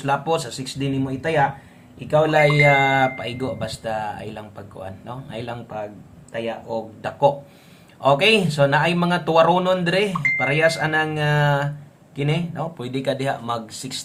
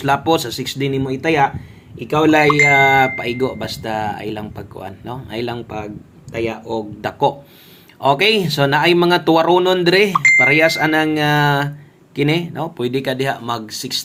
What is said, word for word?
Tapos sa six day nimo itaya, ikaw lay uh, paigo basta ay lang pagkuan, no? Ay lang pagtaya og dako. Okay, so naay mga tuwaronon dire, parehas anang uh, kini, no? Pwede ka diha mag six